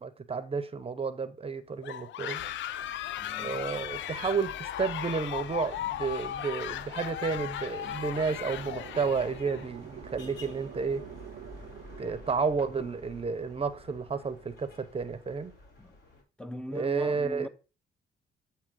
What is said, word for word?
ما تتعداش الموضوع ده بأي طريقة من الطرق. آه، تحاول تستبدل الموضوع ب... ب... بحاجة تاني، ب... بناس أو بمحتوى إيجابي يخليك إن أنت إيه تعوض ال... ال... النقص اللي حصل في الكفة التانية، فاهم؟ طب ومن- آه،